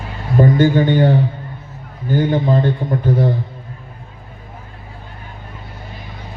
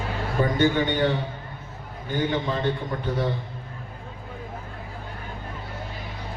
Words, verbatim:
ಬಂಡಿಗಣಿಯ ನೀಲ ಮಾಣಿಕ ಮಠದ